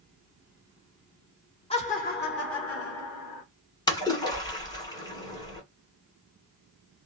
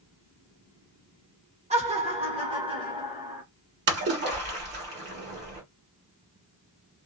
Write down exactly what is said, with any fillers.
(no speech)